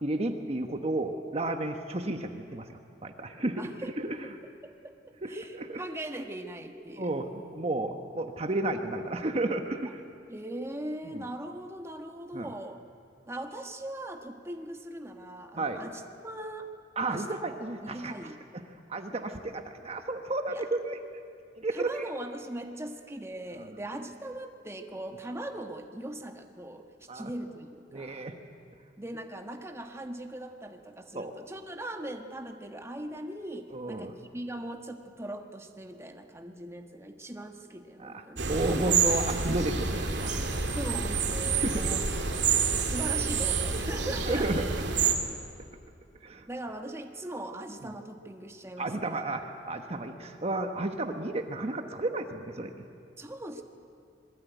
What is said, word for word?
入れりっていうことをラーメン初心者に言ってますよ、毎回。考えなきゃいないっていう。うん、もう食べれないってなるから。へえー、なるほどなるほど。うん、私はトッピングするなら、はい、味玉、あ、味玉、味玉好きがないな、そうそうなんですよね。卵私めっちゃ好きで、うん、で味玉ってこう卵の良さがこう引き出るというか。ねでなんか中が半熟だったりとかするとちょうどラーメン食べてる間になんか黄身がもうちょっととろっとしてみたいな感じのやつが一番好きで、あ黄金の集めてくる。そうなんですよ、素晴らしい動画だから私はいつも味玉トッピングしちゃいます、ね、味玉、あ味玉いい、あ味玉いいね、なかなか作れないですもんね、それ。そうです